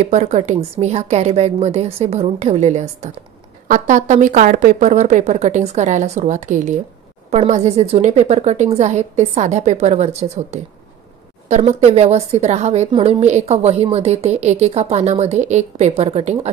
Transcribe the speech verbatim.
Paper cuttings मी ह्या carry बॅगमध्ये असे भरून ठेवलेले असतात। आता आता मी कार्ड पेपरवर पेपर कटिंग्स करायला सुरुवात केली आहे, पण माझे जे जुने पेपर कटिंग्स आहेत ते साध्या पेपरवरचेच होते, तर मग ते व्यवस्थित राहावेत म्हणून मी एका वहीमध्ये ते एकेका पानामध्ये एक पेपर कटिंग